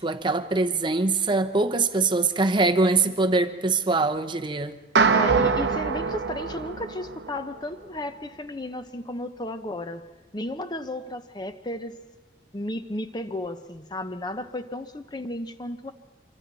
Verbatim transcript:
aquela presença, poucas pessoas carregam esse poder pessoal, eu diria. É, e sendo bem transparente, eu nunca tinha escutado tanto rap feminino assim como eu tô agora. Nenhuma das outras rappers me, me pegou, assim, sabe? Nada foi tão surpreendente quanto